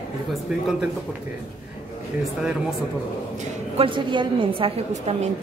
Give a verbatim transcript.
Y pues estoy contento porque está hermoso todo. ¿Cuál sería el mensaje justamente